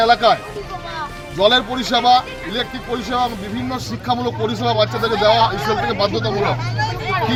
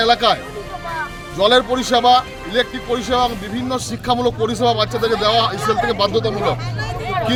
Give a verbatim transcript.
এলাকায় জলের পরিষেবা, ইলেকট্রিক পরিষেবা এবং বিভিন্ন শিক্ষামূলক পরিষেবা বাচ্চাদেরকে দেওয়া স্কুল থেকে বাধ্যতামূলক।